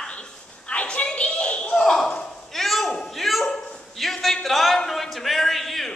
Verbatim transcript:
I can be. Oh, you, you, you think that I'm going to marry you?